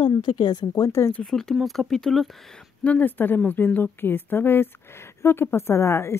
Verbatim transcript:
que ya se encuentra en sus últimos capítulos, donde estaremos viendo que esta vez lo que pasará es